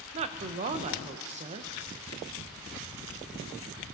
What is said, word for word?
Not for long, I hope, sir.